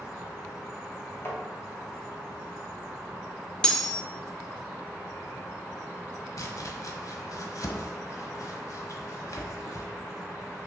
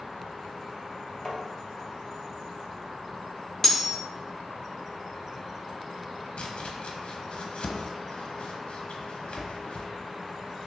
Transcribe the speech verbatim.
(no speech)